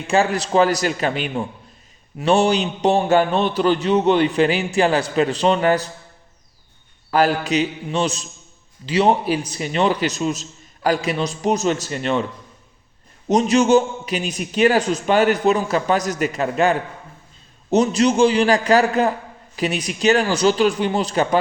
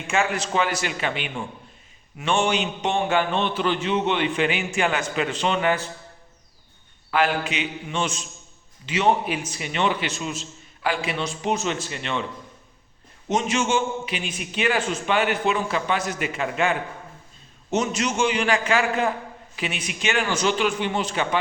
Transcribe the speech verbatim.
explicarles cuál es el camino. No impongan otro yugo diferente a las personas al que nos dio el Señor Jesús, al que nos puso el Señor. Un yugo que ni siquiera sus padres fueron capaces de cargar. Un yugo y una carga que ni siquiera nosotros fuimos capaces